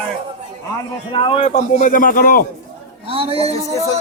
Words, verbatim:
हाल मसला हो पंपों में जमा करो। हाँ भैया।